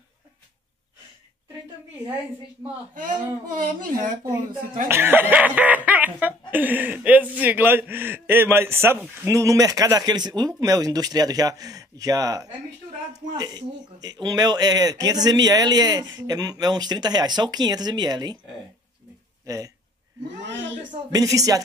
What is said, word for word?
trinta mil réis, existe marrão. É, pô, mil réis, pô, você tá esse Cláudio. Ei, mas sabe, no, no mercado aquele. O mel industriado já. já é misturado com açúcar. O mel é quinhentos mililitros, é, é, é uns trinta reais. Só o quinhentos mililitros, hein? É. É. Mas, beneficiado.